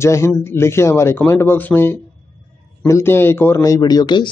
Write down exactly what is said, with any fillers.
जय हिंद लिखिए हमारे कमेंट बॉक्स में। मिलते हैं एक और नई वीडियो के